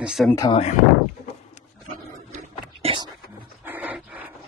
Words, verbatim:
the same time. Yes.